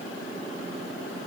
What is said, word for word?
(no speech)